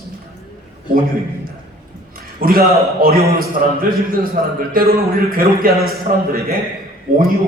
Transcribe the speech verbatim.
온유입니다. 우리가 어려운 사람들, 힘든 사람들, 때로는 우리를 괴롭게 하는 사람들에게 온유로